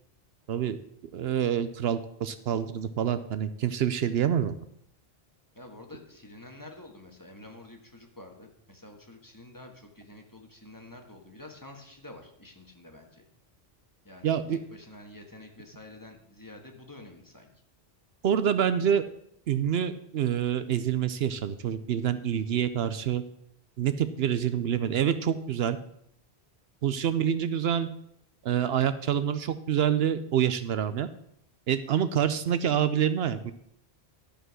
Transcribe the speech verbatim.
Tabii e, Kral Kupası kaldırdı falan. Hani kimse bir şey diyemez ona. Ya bu arada silinenler de oldu mesela. Emre Mor diye bir çocuk vardı. Mesela bu çocuk silindi abi. Çok yetenekli olup silinenler de oldu. Biraz şans işi de var işin içinde bence. Yani Ya tek ü- başına hani yetenek vesaireden ziyade bu da önemli sanki. orada bence ünlü e, ezilmesi yaşadı. Çocuk birden ilgiye karşı ne tepki vereceğini bilemedi. Evet, çok güzel. Pozisyon bilinci güzel. E, ayak çalımları çok güzeldi o yaşına rağmen. E, ama karşısındaki abilerine ayak